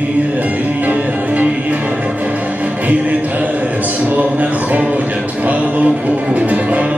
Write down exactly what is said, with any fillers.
И летая, словно ходят по лугу.